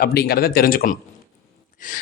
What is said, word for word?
அப்படிங்கிறத தெரிஞ்சுக்கணும்.